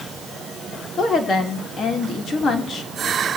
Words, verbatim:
Go ahead then and eat your lunch.